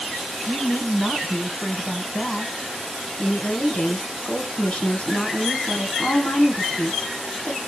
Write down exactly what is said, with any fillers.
You may not be afraid about that. In the early days, gold commissioners not only settled all mining disputes,